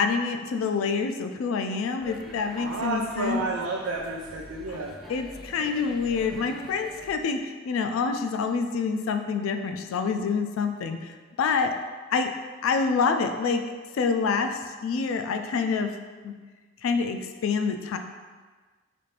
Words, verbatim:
adding it to the layers of who I am, if that makes any sense. Oh, I love that perspective, yeah. It's kind of weird. My friends kind of think, you know, oh, she's always doing something different. She's always doing something. But I I love it. Like, so last year, I kind of kind of expand the time